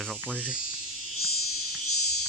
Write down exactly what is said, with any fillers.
Pode ver.